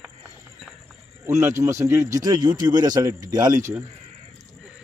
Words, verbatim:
उन्ना च मसन जेह्ड़े जितने यूट्यूबर है साढ़े डियाली च